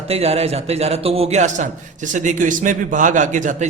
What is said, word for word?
जाते जा रहा है जाते जा रहा है तो वो हो गया आसान। जैसे देखियो इसमें भी भाग आगे जाते